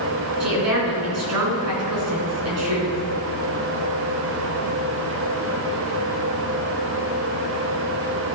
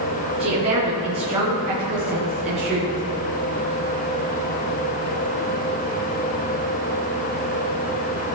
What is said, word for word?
She abounded in strong practical sense and truth.